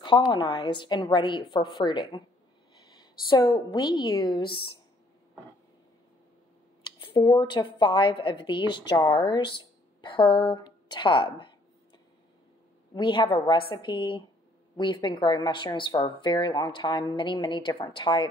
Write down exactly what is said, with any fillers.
colonized and ready for fruiting. So we use four to five of these jars per tub. We have a recipe. We've been growing mushrooms for a very long time, many, many different types.